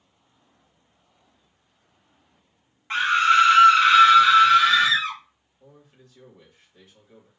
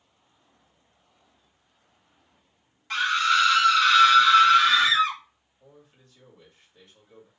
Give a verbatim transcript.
Or if it is your wish, they shall go back.